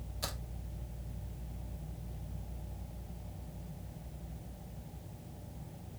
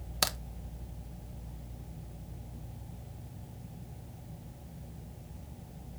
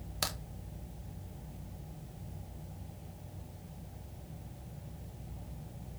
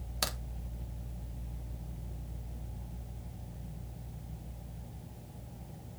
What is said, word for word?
(no speech)